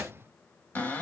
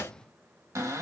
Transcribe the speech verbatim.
(no speech)